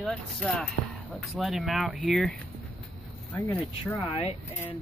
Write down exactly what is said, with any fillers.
Let's uh, let's let him out here. I'm gonna try and